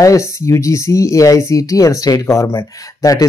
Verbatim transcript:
U G C, A I C T, and state government. That is